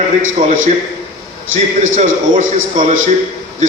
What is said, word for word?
Scholarship, Chief Minister's Overseas Scholarship, the